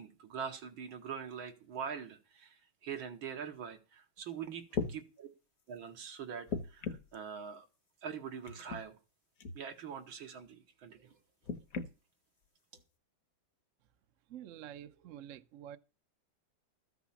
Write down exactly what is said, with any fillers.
The grass will be, you know, growing like wild here and there everywhere. So we need to keep balance so that uh, everybody will thrive. Yeah, if you want to say something, you can continue. Yeah, life, like what